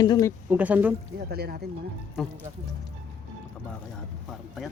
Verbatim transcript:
Doon may ugasan doon. Hindi, talian natin muna. Oh. Mataba kaya, parang payat.